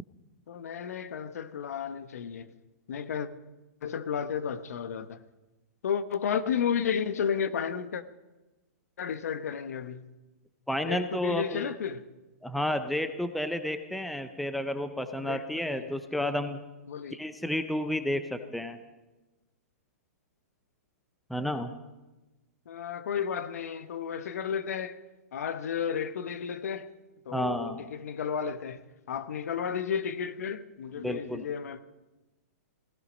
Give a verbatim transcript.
तो नए नए कंसेप्ट लाने चाहिए, नए कंसेप्ट लाते हैं तो अच्छा हो जाता है। तो कौन सी मूवी देखने चलेंगे, फाइनल क्या डिसाइड करेंगे अभी? फाइनल रेड टू तो देखने अभी, चले फिर? हाँ रेड टू पहले देखते हैं, फिर अगर वो पसंद रेड आती है तो उसके बाद हम बोलिए। केसरी टू भी देख सकते हैं, है ना। आ, कोई बात नहीं, तो वैसे कर लेते हैं, आज रेड टू देख लेते हैं। तो हाँ टिकट निकलवा लेते हैं, आप निकलवा दीजिए टिकट, फिर मुझे भेज बिल्कुल। दीजिए, मैं